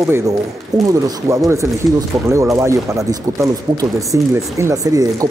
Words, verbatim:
Escobedo, uno de los jugadores elegidos por Leo Lavalle para disputar los puntos de singles en la serie de Copa